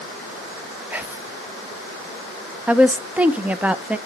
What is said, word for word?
I was thinking about things.